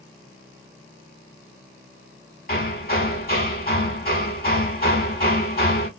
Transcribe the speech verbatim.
(no speech)